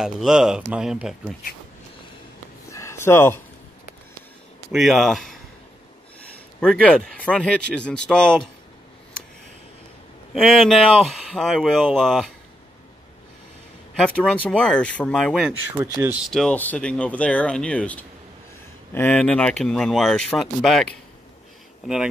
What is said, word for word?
I love my impact wrench. So we uh we're good. Front hitch is installed, and now I will uh have to run some wires from my winch, which is still sitting over there unused, and then I can run wires front and back, and then I can